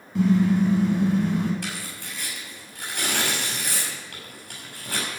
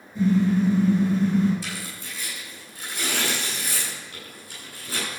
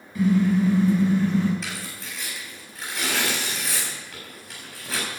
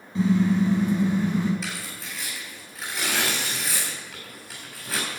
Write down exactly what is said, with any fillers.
(no speech)